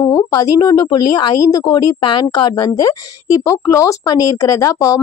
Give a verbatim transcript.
பதினொன்று புள்ளி ஐந்து கோடி பேன் கார்டு வந்து இப்போ க்ளோஸ் பண்ணியிருக்கிறதா